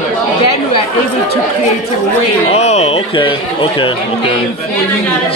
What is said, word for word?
Then we are able to create a way. Oh, okay, okay, okay. For you.